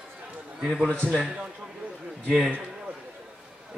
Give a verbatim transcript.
তিনি বলেছিলেন যে